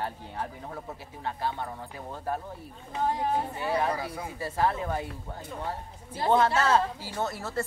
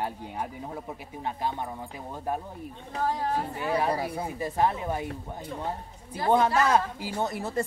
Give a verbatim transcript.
alguien, alguien, no solo porque esté una cámara o no esté, vos dalo y no, si, te, alguien, si te sale va y, va, y no, si vos andás y no, y no te